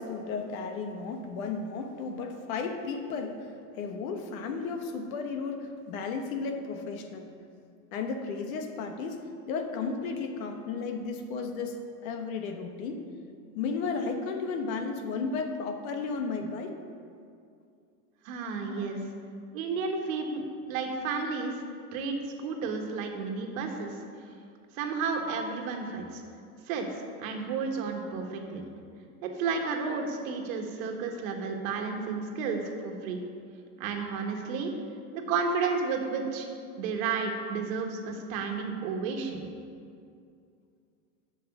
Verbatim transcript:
scooter carry not one, not two, but five people. A whole family of superheroes balancing like professional. And the craziest part is they were completely calm, like this was this everyday routine. Meanwhile, I can't even balance one bike properly on my bike. Ah, yes. Indian fam- like families treat scooters like mini buses. Somehow everyone fits, sits, and holds on perfectly. It's like a roads teaches circus level balancing skills for free. And honestly, the confidence with which they ride deserves a standing ovation.